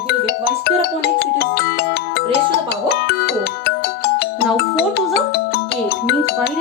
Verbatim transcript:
will get one square upon x, it is raised to the power four. Now four to the eight means by